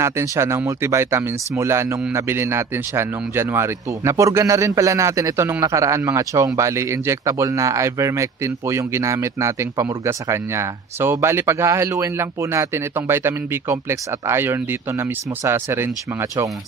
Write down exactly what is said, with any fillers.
natin siya ng multivitamins mula nung nabili natin siya nung January two. Napurga na rin pala natin ito nung nakaraan mga chong. Bali, injectable na ivermectin po yung ginamit nating pamurga sa kanya. So, bali paghahaluin lang po natin itong vitamin B complex at iron dito na mismo sa syringe mga chong.